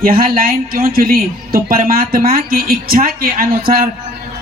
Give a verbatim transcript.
यह लाइन क्यों चुनी? तो परमात्मा की इच्छा के अनुसार